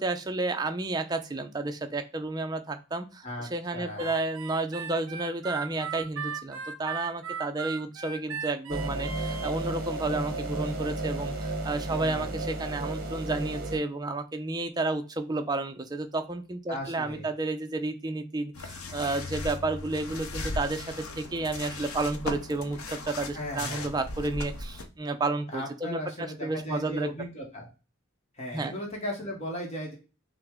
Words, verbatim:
থাকতে আসলে আমি একা ছিলাম তাদের সাথে। একটা রুমে আমরা থাকতাম। সেখানে আচ্ছা। প্রায় নয় জন দশ জনের ভিতর আমি একাই হিন্দু ছিলাম। তো তারা আমাকে তাদের ওই উৎসবে কিন্তু একদম মানে আ অন্যরকমভাবে আমাকে গ্রহণ করেছে এবং আ সবাই আমাকে সেখানে আমন্ত্রণ জানিয়েছে এবং আমাকে নিয়েই তারা উৎসবগুলো পালন করছে। তো তখন কিন্তু আসলে আমি আসলেই। তাদের এই যে, যে রীতিনীতি আ যে ব্যাপারগুলো এগুলো কিন্তু তাদের সাথে থেকেই আমি আসলে পালন করেছি এবং উৎসবটা তাদের সাথে হ্যাঁ, আনন্দ হ্যাঁ। ভাগ করে নিয়ে উম পালন করেছি। তো আপনার ব্যাপারটা আসলে আসলে দেখা বেশ যায় যে মজাদার একটা অভিজ্ঞতা হ্যাঁ, হ্যাঁ। এগুলো থেকে আসলে বলাই যায় যে